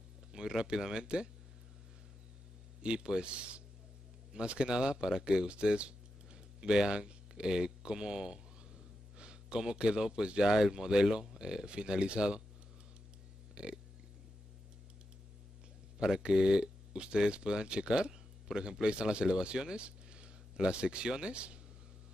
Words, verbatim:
muy rápidamente. Y pues más que nada para que ustedes vean eh, cómo, cómo quedó pues ya el modelo eh, finalizado, eh, para que ustedes puedan checar. Por ejemplo, ahí están las elevaciones, las secciones,